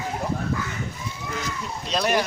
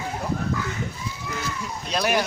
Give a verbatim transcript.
Iya lah.